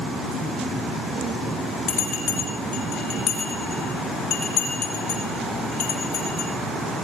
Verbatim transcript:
(no speech)